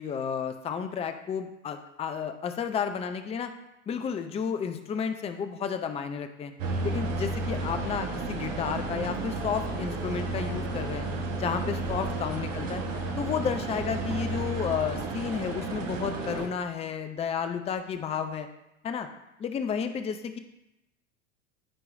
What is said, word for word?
अ, sound track को अ अ, असरदार बनाने के लिए ना बिल्कुल जो इंस्ट्रूमेंट्स हैं वो बहुत ज़्यादा मायने रखते हैं। लेकिन जैसे कि आप ना किसी गिटार का या फिर सॉफ्ट इंस्ट्रूमेंट का यूज़ कर रहे हैं, जहाँ पे सॉफ्ट साउंड निकलता है, तो वो दर्शाएगा कि ये जो अ, सीन है उसमें बहुत करुणा है, दयालुता की भाव है, है ना? लेकिन वहीं पे जैसे कि